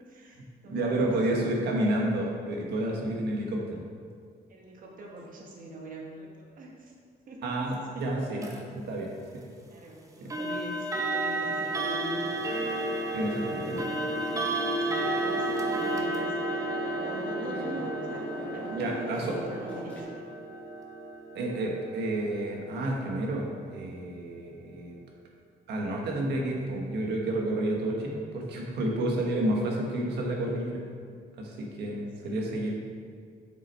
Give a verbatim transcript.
Ya, pero podías subir caminando eh, y tú vas a subir en helicóptero. porque yo soy una buena piloto. Ah, ya, sí, está bien, sí, Claro, entonces podemos hacer lo mismo. tiene sentido. Vos podés, vos dos o, o sea, los dos Ya, o so- los dos elegís. eh, eh, eh, ah, primero, eh, al norte tendría que ir, po. Yo creo que recorrería todo Chile, porque por el puedo salir es más fácil que cruzar la cordillera. Así que sería Sí. seguir.